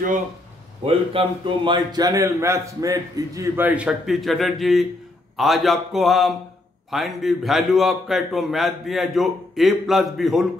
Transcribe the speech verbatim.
Welcome to my channel maths met easy bye शक्ति चटर्जी। आज आपको हम find the value of cat math दिए जो ए प्लस बी होल